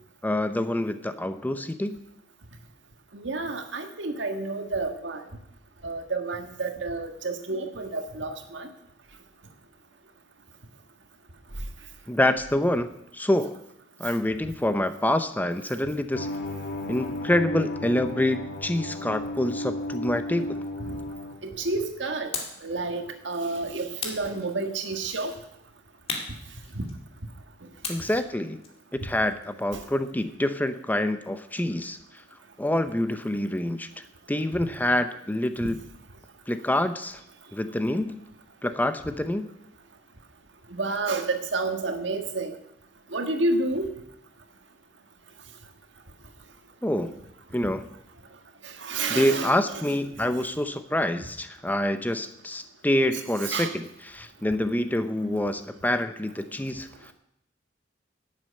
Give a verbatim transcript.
Uh, the one with the outdoor seating? Yeah, I think I know the one. Uh, the one that uh, just opened up last month. That's the one. So, I'm waiting for my pasta, and suddenly this incredible elaborate cheese cart pulls up to my table. A cheese cart, like uh, a full-on mobile cheese shop. Exactly. It had about twenty different kind of cheese, all beautifully arranged. They even had little placards with the name, placards with the name. Wow, that sounds amazing. What did you do? Oh, you know, they asked me, I was so surprised. I just stared for a second. Then the waiter, who was apparently the cheese